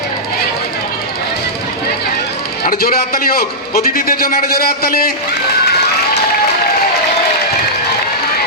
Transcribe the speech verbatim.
আর জোরে হাততালি হোক অতিথিদের জন্য, আর জোরে হাততালি।